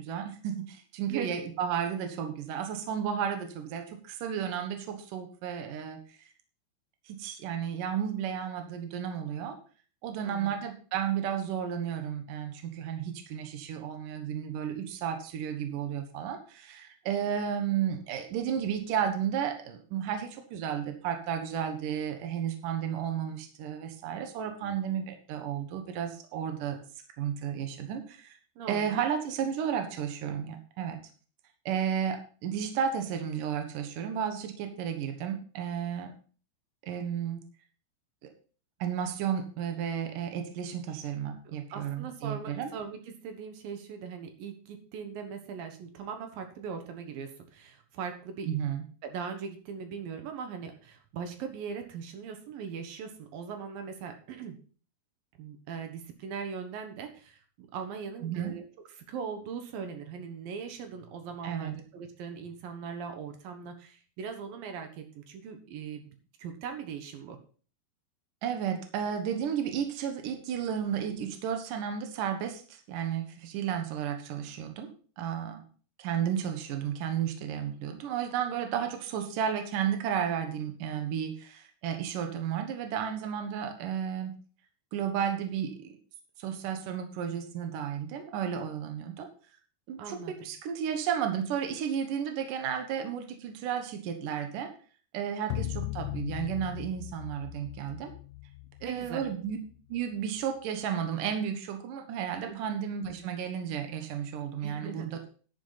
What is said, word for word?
Güzel. Çünkü ya ilkbaharda da çok güzel. Aslında sonbaharda da çok güzel. Çok kısa bir dönemde çok soğuk ve, eee, hiç, yani, yağmur bile yağmadığı bir dönem oluyor. O Hımm. dönemlerde ben biraz zorlanıyorum. Eee, çünkü, hani, hiç güneş ışığı olmuyor. Günün böyle üç saat sürüyor gibi oluyor falan. Emm, eee, dediğim gibi ilk geldiğimde, ııı, her şey çok güzeldi. Parklar güzeldi, henüz pandemi olmamıştı vs. Sonra pandemi bi de oldu. Biraz orada sıkıntı yaşadım. Eee, Normal. hâlâ tasarımcı olarak çalışıyorum ya evet. Eee, dijital tasarımcı olarak çalışıyorum. Bazı şirketlere girdim. Eee, emm, ı animasyon ve ve, eee, etkileşim tasarımı Iıı, aslında yapıyorum sorma diyebilirim. sormak istediğim şey şuydu: Hani, ilk gittiğinde mesela şimdi tamamen farklı bir ortama giriyorsun. Farklı Hı bir hı. daha önce gittin mi bilmiyorum ama, hani, başka bir yere taşınıyorsun ve yaşıyorsun. O zamanlar mesela, eee, disipliner yönden de Hı Almanya'nın, hı. eee, çok sıkı olduğu söylenir. Hani, ne yaşadın o zamanlarda Evet. çalıştığın insanlarla, ortamla? Biraz onu merak ettim. Çünkü, iii, kökten bir değişim bu. Evet, eee, dediğim gibi ilk çalı ilk yıllarımda, ilk üç dört senemde serbest, yani, freelance olarak çalışıyordum. Aaa, kendim çalışıyordum, kendi müşterilerimi buluyordum. O yüzden, böyle, daha çok sosyal ve kendi karar verdiğim, eee, bir, eee, iş ortamım vardı ve de aynı zamanda, eee, globalde bir sosyal sorumluluk projesine dâhildim. Öyle oyalanıyordum. Çok büyük bir Anladım. sıkıntı yaşamadım. Sonra işe girdiğimde de genelde multikültürel şirketlerdi. Eee, herkes çok tatlıydı. Yani, genelde iyi insanlarla denk geldim. Ne Eee, güzel. öyle büyük büyük bir şok yaşamadım. En büyük şokumu herhâlde pandemi başıma gelince yaşamış oldum. Yani, burada